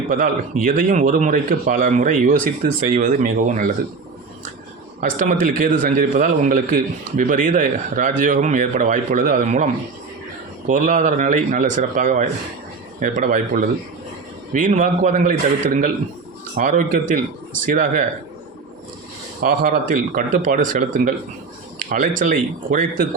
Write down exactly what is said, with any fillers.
இருப்பதால் எதையும் ஒரு முறைக்கு பல முறை யோசித்து செய்வது மிகவும் நல்லது. அஷ்டமத்தில் கேது சஞ்சரிப்பதால் உங்களுக்கு விபரீத ராஜயோகமும் ஏற்பட வாய்ப்புள்ளது. அதன் மூலம் பொருளாதார நிலை நல்ல சிறப்பாக வாய் ஏற்பட வாய்ப்புள்ளது. வீண் வாக்குவாதங்களை தவிர்த்திடுங்கள். ஆரோக்கியத்தில் சீராக ஆகாரத்தில் கட்டுப்பாடு செலுத்துங்கள். அலைச்சலை குறைத்து